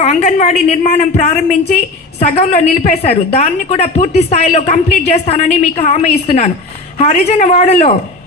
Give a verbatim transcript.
అంగన్వాడీ నిర్మాణం ప్రారంభించి సగంలో నిలిపేశారు. దాన్ని కూడా పూర్తి స్థాయిలో కంప్లీట్ చేస్తానని మీకు హామీ ఇస్తున్నాను. హరిజన వాడలో